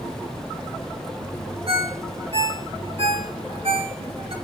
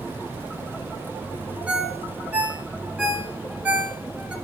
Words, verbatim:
(no speech)